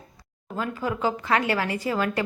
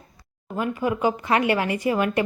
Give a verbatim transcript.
one four cup ખાંડ લેવાની છે, વન ટેબલ